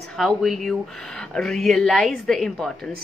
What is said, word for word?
How will you realize the importance